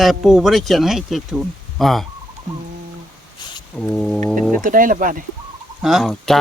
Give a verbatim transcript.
แต่ปู่ไม่ได้เขียนให้เจ็ดศูนย์อ่าโอ้เป็นตัวได้ละบาทดิฮะ